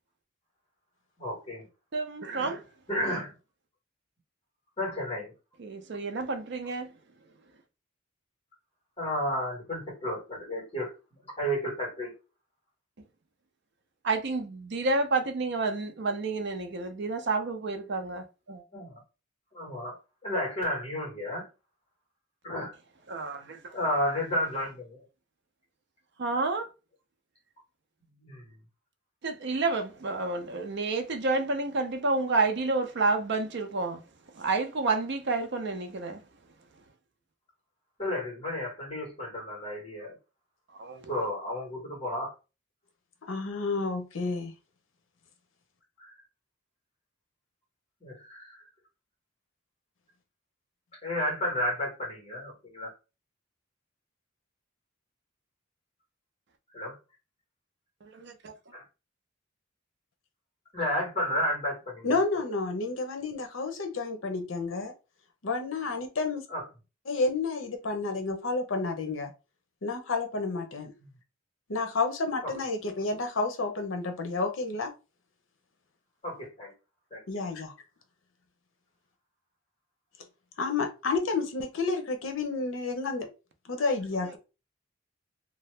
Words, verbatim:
Okay. Um, from? From Chennai. Okay, so என்ன பண்றீங்க? Uh, different sector work பண்றேன். High vehicle factory. I think தீராவை பார்த்துட்டு நீங்க வந்தீங்கன்னு நினைக்கிறேன். தீரா சாப்பிட போயிருக்காங்க. ஆமா. இல்ல ஆக்சுவலி நான் நியூ இங்க. நேத்து தான் ஜாயின் பண்ணேன். ஹா? இல்ல நேத்து ஜாயின் பண்ணீங்க கண்டிப்பா உங்க ஐடியில ஒரு ஃபிளவர் பஞ்ச் இருக்கும். ஆயிருக்கும் ஒன் வீக் ஆயிருக்கும்னு நினைக்கிறேன். இல்ல இதுக்கு முன்னாடி என் ஃப்ரெண்ட் யூஸ் பண்ணிட்டு இருந்தாங்க ஐடியா. அவங்க அவங்க கூட்டிட்டு போலாம். ஆ ஓகே. ஏ ஆட் பண்ற ஆட் பேக் பண்ணீங்க ஓகேங்களா? ஹலோ சொல்லுங்க கேப்டன். நான் ஆட் பண்றேன் ஆட் பேக் பண்ணீங்க. நோ நோ நோ நீங்க வந்து இந்த ஹவுஸை ஜாயின் பண்ணிக்கங்க. வண்ணா அனிதா மிஸ் என்ன இது பண்ணாதீங்க, ஃபாலோ பண்ணாதீங்க. நான் ஃபாலோ பண்ண மாட்டேன். நான் ஹவுஸை மட்டும் தான் இது கேட்பேன். ஏன்டா ஹவுஸ் ஓப்பன் பண்றபடியா? ஓகேங்களா? Okay thanks. யா யா ஆமா அனிதா மிஸ் இந்த கீழே இருக்கிற கேபின் எங்க அந்த புது ஐடியா